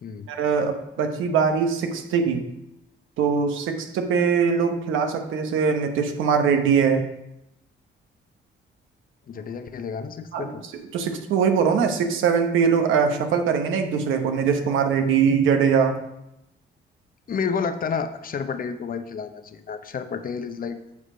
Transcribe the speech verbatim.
हम्म। अ, बची बारी सिक्स्थ की। तो सिक्स्थ पे लोग खिला सकते हैं, जैसे नीतीश कुमार रेड्डी है। जडेजा खेलेगा ना सिक्स पे तो। तो सिक्स्थ पे वही बोल रहा हूँ ना, सिक्स सेवन पे ये लोग शफल करेंगे ना एक दूसरे को, नीतीश कुमार रेड्डी, जडेजा। मेरे को लगता है ना अक्षर पटेल को भाई खिलाना चाहिए। अक्षर पटेल इज लाइक